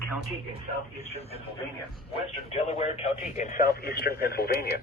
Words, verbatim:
County in southeastern Pennsylvania. Western Delaware County in southeastern Pennsylvania.